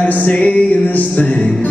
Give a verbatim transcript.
I say this thing